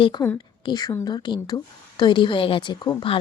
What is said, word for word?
দেখুন কি সুন্দর কিন্তু তৈরি হয়ে গেছে, খুব ভালো।